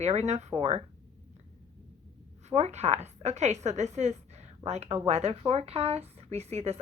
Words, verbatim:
We already know four. Forecast. Okay, so this is like a weather forecast. We see this